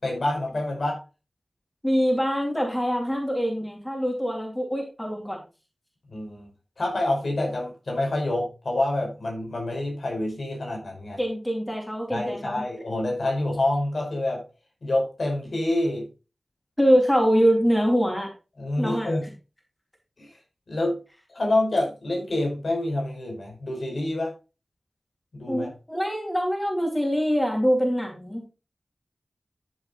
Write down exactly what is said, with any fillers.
เป็นบ้างน้องแป้งเป็นบ้างมีบ้างแต่พยายามห้ามตัวเองไงถ้ารู้ตัวแล้วปุ๊บอุ๊ยเอาลงก่อนอืมถ้าไปออฟฟิศแต่จะจะไม่ค่อยยกเพราะว่าแบบมันมันไม่ได้ privacy ขนาดนั้นไงเก่งเก่งใจเขาเก่งใจเขาใช่โอ้แต่ถ้าอยู่ห้องก็คือแบบยกเต็มที่คือเขาอยู่เหนือหัวน้องอ่ะแล้วถ้านอกจากเล่นเกมแป้งมีทำอย่างอื่นไหมดูซีรีส์ป่ะดูไหมไม่น้องไม่ชอบดูซีรีส์อ่ะดูเป็นหนัง